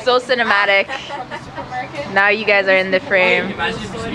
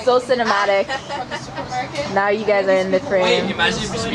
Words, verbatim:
So cinematic. Now you guys are in the frame.